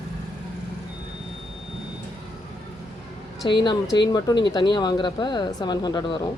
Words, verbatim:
Chain chain மட்டும் நீங்கள் தனியாக வாங்குறப்ப செவன் ஹண்ட்ரட் வரும்.